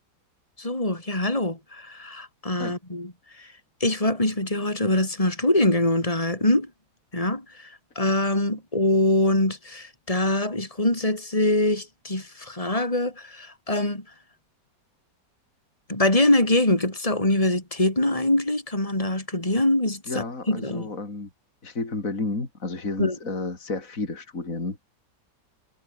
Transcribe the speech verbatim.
So, ja, hallo. Hm. Ähm, ich wollte mich mit dir heute über das Thema Studiengänge unterhalten. Ja. Ähm, und da habe ich grundsätzlich die Frage, ähm, bei dir in der Gegend, gibt es da Universitäten eigentlich? Kann man da studieren? Wie sieht es da Ja, aus? also ähm, ich lebe in Berlin. Also hier sind äh, sehr viele Studien.